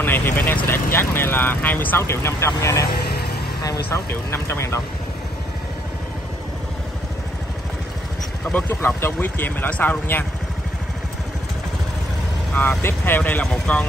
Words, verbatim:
Con này thì bên em sẽ để giá con này là hai mươi sáu triệu năm trăm nha anh em. hai mươi sáu triệu năm trăm ngàn đồng. Có bớt chút lọc cho quý chị em mình ở sau luôn nha. À, tiếp theo đây là một con